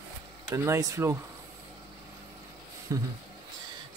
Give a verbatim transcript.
The nice flow.